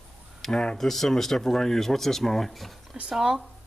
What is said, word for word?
Alright, this is some of the stuff we're going to use. What's this, Molly? A saw.